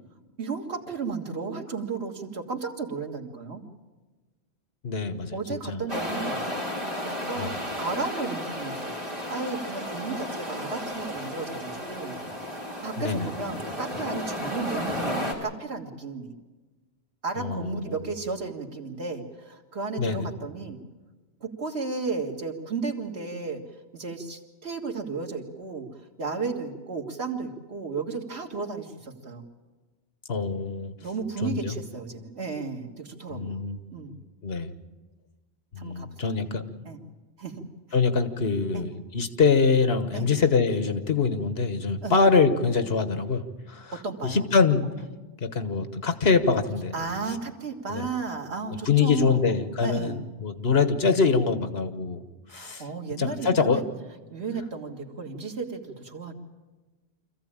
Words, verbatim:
이런 카페를 만들어? 할 정도로 진짜 깜짝짝 놀란다니까요. 네 맞아요. 어제 진짜 갔던 데는 그런 알아보는 느낌이었어요. 아예 그냥 분위기 자체가 아파트로 만들어져 가지고 밖에서 보면 네. 카페 안이 주문이랑 카페라는 느낌이 아랍 건물이 몇 개 어. 지어져 있는 느낌인데 그 안에 네네. 들어갔더니 곳곳에 이제 군데군데 이제 시 테이블이 다 놓여져 있고 야외도 있고 옥상도 있고 여기저기 다 돌아다닐 수 있었어요. 어 너무 분위기에 좋은데요. 취했어요 어제는. 예예. 되게 좋더라고요. 음 음. 네. 한번 가 음 보세요. 저는 약간 예. 저는 약간 예. 그 이십 대랑 예. 엠지 세대에 요즘에 뜨고 있는 건데 저는 예. 바를 굉장히 좋아하더라고요. 어떤 그 바요? 힙한 약간 뭐 어떤 칵테일 바 같은 데 아 칵테일 바. 네. 아 뭐 분위기 좋은 좋죠. 데 가면은 예예. 뭐 노래도 재즈 이런 거 막 나오고 어 살짝 옛날에 살짝 유명했 어 유행했던 건데 그걸 엠지 세대들도 좋아하